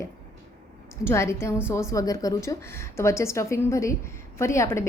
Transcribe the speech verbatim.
જો આ રીતે હું સોસ વગર કરું છું. તો વચ્ચે સ્ટફિંગ ભરી ફરી આપણે